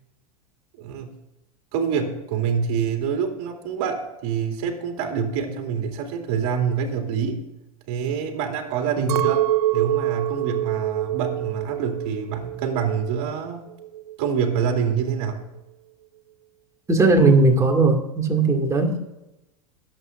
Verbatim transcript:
Ừm, công việc của mình thì đôi lúc nó cũng bận, thì sếp cũng tạo điều kiện cho mình để sắp xếp thời gian một cách hợp lý. Thế bạn đã có gia đình chưa? Nếu mà công việc mà bận mà áp lực thì bạn cân bằng giữa công việc và gia đình như thế nào? Thực chất là mình mình có rồi, nói chung thì đấy,